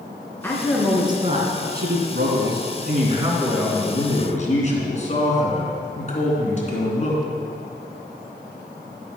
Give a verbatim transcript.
After a moment's thought, she rose, hanging halfway out the window as usual, saw her, and called me to go and look.